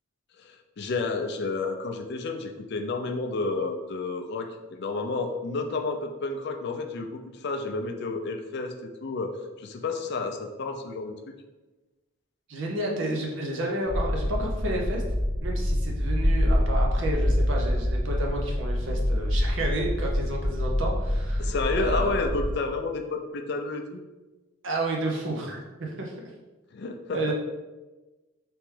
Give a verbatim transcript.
J'ai, j'ai- quand j'étais jeune, j'écoutais énormément de, de rock, énormément, notamment un peu de punk rock, mais en fait, j'ai eu beaucoup de phases, j'ai même été au Hellfest et tout. Je sais pas si ça, ça te parle, ce genre de truc. Génial, t'es- j'ai j'ai jamais encore, j'ai pas encore fait les fests, même si c'est devenu, ap- après, je sais pas, j'ai j'ai des potes à moi qui font les fests euh, chaque année quand ils ont, quand ils ont le temps. Sérieux? Ah Euh, ouais, donc t'as vraiment des potes métalleux et tout? ah oui, de fou.